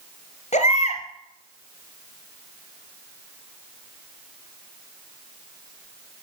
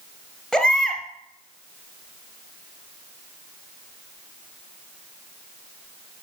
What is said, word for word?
(no speech)